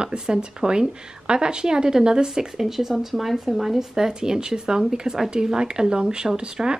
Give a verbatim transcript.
the center point. I've actually added another six inches onto mine, so mine is thirty inches long because I do like a long shoulder strap.